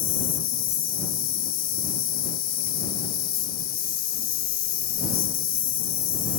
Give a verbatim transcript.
(no speech)